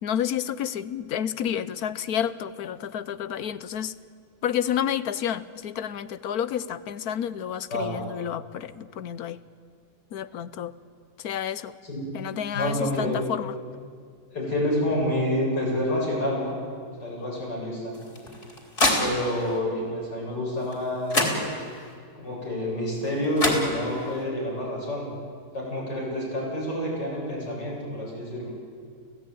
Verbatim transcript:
no sé si esto que estoy escribiendo sea cierto, pero ta, ta, ta, ta, ta. Y entonces, porque es una meditación, es literalmente todo lo que está pensando y lo va escribiendo y lo va poniendo ahí. De pronto sea eso, Sí. que no tenga a No, lo veces tanta que, forma. es que él es como muy, pues es racional, ¿no? O sea, es racionalista. Pero, y pues a mí me gusta más como que el misterio de que ya no puede llegar a la razón. O sea, como que Descartes solo se queda en el pensamiento, por así decirlo.